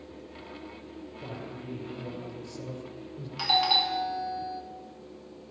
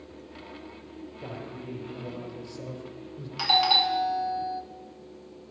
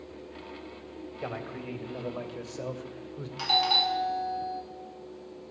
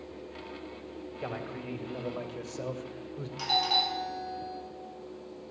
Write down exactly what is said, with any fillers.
Got a greedy fellow like yourself who's...